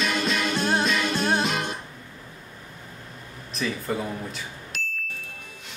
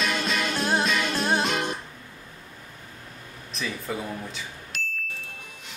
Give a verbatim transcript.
Sí, fue como mucho.